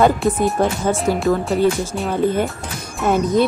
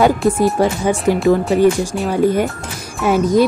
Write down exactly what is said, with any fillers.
हर किसी पर, हर skin tone पर ये जचने वाली है। एंड ये